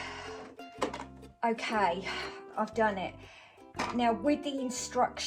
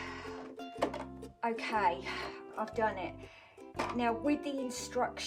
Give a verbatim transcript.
Okay, I've done it. Now with the instructions,